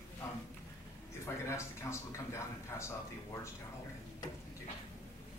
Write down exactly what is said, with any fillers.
Um, if I could ask the council to come down and pass out the awards down here.